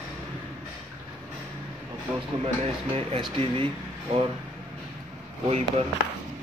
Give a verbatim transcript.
दोस्तों मैंने इसमें एस टी वी और ओ ई पर